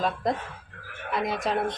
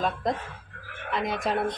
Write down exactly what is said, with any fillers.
लागतात आणि याच्यानंतर